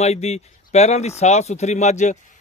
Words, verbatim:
ਮੱਝ ਦੀ ਪੈਰਾਂ ਦੀ ਸਾਫ਼ ਸੁਥਰੀ ਮੱਝ